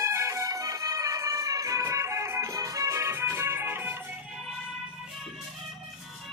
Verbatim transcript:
(no speech)